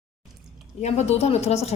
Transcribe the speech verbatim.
ये हम दूध हम थोड़ा सा